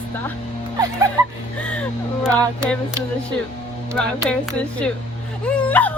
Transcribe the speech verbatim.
Stop. Rock, paper, scissors, shoot. Rock, paper, scissors, shoot. No!